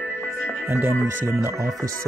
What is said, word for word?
and then we see them in the office.